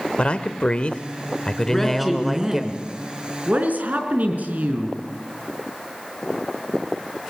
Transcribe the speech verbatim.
But I could breathe. I could inhale the light given. What is happening to you?